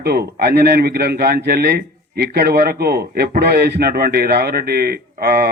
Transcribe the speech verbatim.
ఆంజనేయుని విగ్రహం కాంచెల్లి ఇక్కడి వరకు ఎప్పుడో వేసినటువంటి రాఘరెడ్డి